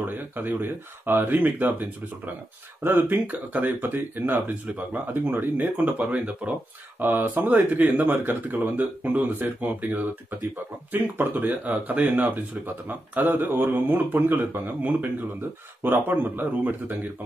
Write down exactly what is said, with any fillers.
கதையுடைய remake தான் அப்படின்னு சொல்லி சொல்றாங்க. அதாவது பிங்க் கதையை பத்தி என்ன அப்படின்னு சொல்லி பார்க்கலாம். அதுக்கு முன்னாடி நேர்கொண்ட பார்வை இந்த படம் சமுதாயத்துக்கு எந்த மாதிரி கருத்துக்களை வந்து கொண்டு வந்து சேர்க்கும் அப்படிங்கறத பத்தி பார்க்கலாம். பிங்க் படத்துடைய கதை என்ன அப்படின்னு சொல்லி பார்த்தோம்னா, அதாவது ஒரு மூணு பெண்கள் இருப்பாங்க. மூணு பெண்கள் வந்து ஒரு அபார்ட்மெண்ட்ல ரூம் எடுத்து தங்கி இருப்பாங்க.